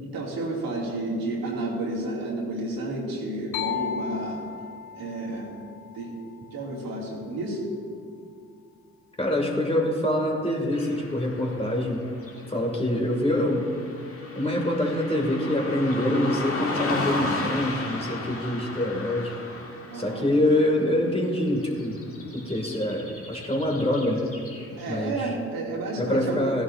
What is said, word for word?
Então, você ouviu falar de, de anabolizante, anabolizante, bomba? É, de- já ouviu falar sobre nisso? Cara, acho que eu já ouvi falar na T V, assim, tipo, reportagem. Fala que eu vi um- uma reportagem na T V que apreenderam não sei o que de anabolizante, não sei o que de esteroide. Só que eu, eu, eu não entendi, tipo, o que que é isso? É, acho que é uma droga, né? É, Mas é, é é pra basicamente é um, ficar.